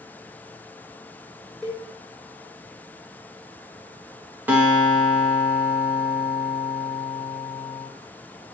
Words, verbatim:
(no speech)